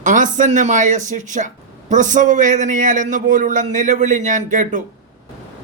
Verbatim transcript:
ആസന്നമായ ശിക്ഷ, പ്രസവവേദനയാൽ എന്നുപോലുള്ള നിലവിളി ഞാൻ കേട്ടു.